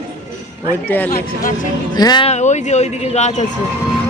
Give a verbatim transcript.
হ্যাঁ ওই যে ওইদিকে গাছ আছে।